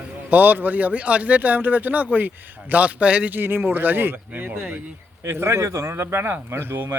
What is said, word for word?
ਬਹੁਤ ਵਧੀਆ ਵੀ ਅੱਜ ਦੇ ਟਾਈਮ ਦੇ ਵਿੱਚ ਨਾ ਕੋਈ ਦਸ ਪੈਸੇ ਦੀ ਚੀਜ਼ ਨਹੀਂ ਮੋੜਦਾ ਜੀ। ਇਹ ਤਾਂ ਹੈ ਜੀ। ਇਸ ਤਰ੍ਹਾਂ ਜੇ ਤੁਹਾਨੂੰ ਲੱਭਿਆ ਨਾ ਮੈਨੂੰ ਦੋ